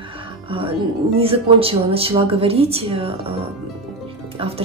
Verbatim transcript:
не закончила, начала говорить, автор